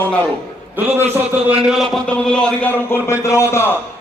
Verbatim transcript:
ఉన్నారు. దురదృష్టవశాత్తు రెండు వేల పంతొమ్మిదిలో అధికారం కోల్పోయిన తర్వాత